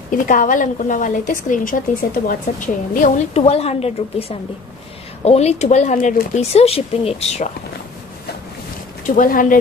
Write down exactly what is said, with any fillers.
ఇది కావాలనుకున్న వాళ్ళైతే స్క్రీన్ షాట్ తీసైతే వాట్సాప్ చేయండి. ఓన్లీ ట్వెల్వ్ హండ్రెడ్ రూపీస్ అండి. Only twelve hundred rupees shipping extra. Twelve hundred